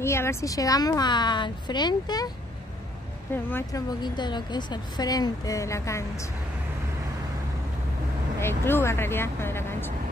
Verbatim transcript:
Y a ver si llegamos al frente. Les muestro un poquito de lo que es el frente de la cancha. El club en realidad, no de la cancha.